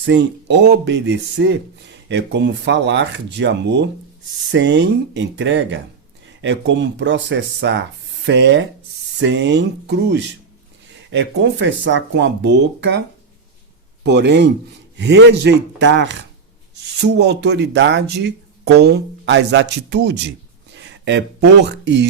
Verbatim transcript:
sem obedecer é como falar de amor sem entrega. É como processar fé sem cruz. É confessar com a boca, porém rejeitar sua autoridade com as atitudes. É por isso